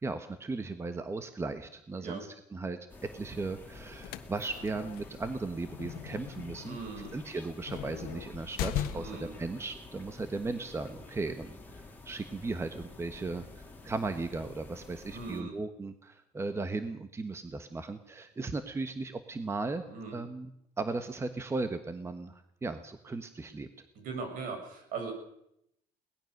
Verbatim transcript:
ja, auf natürliche Weise ausgleicht, ne? Ja. Sonst hätten halt etliche Waschbären mit anderen Lebewesen kämpfen müssen. Die Mhm. sind hier logischerweise nicht in der Stadt, außer der Mhm. Mensch. Da muss halt der Mensch sagen: „Okay, dann schicken wir halt irgendwelche Kammerjäger oder was weiß ich, Mhm. Biologen, äh, dahin und die müssen das machen.“ Ist natürlich nicht optimal, Mhm. ähm, aber das ist halt die Folge, wenn man, ja, so künstlich lebt. Genau, ja, ja. Also